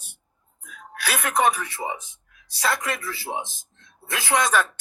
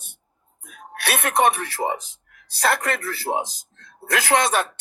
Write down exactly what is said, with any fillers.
difficult rituals, sacred rituals, rituals that